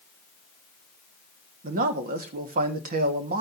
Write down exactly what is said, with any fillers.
The novelist will find the tale a